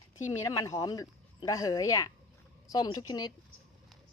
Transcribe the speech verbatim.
ที่มีน้ำมันหอมระเหยอ่ะส้มทุกชนิด